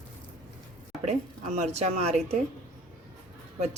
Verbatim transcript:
આપણે આ મરચાંમાં આ રીતે વચ્ચે